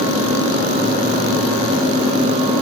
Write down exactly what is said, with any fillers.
(no speech)